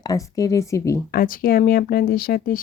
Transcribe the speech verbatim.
আজকের রেসিপি। আজকে আমি আপনাদের সাথে